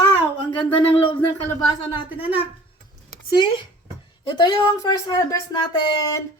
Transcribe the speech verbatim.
Wow! Ang ganda ng loob ng kalabasa natin, anak. See? Ito yung first harvest natin.